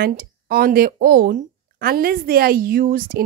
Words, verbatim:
and on their own unless they are used in